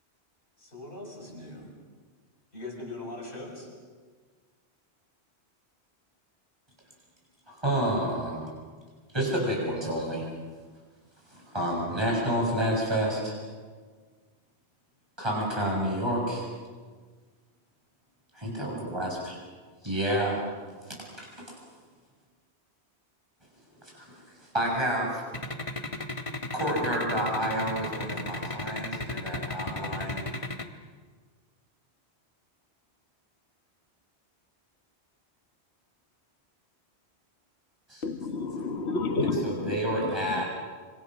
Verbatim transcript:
So what else is new? You guys been doing a lot of shows? Huh. Just the big ones only. Um, National Fanatics Fest, Comic Con New York. I think that was the last. Yeah. I have Courtyard dot i o as one of my clients, and that online. And so they were at